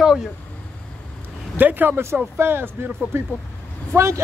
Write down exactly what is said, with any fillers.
They coming so fast, beautiful people. Frank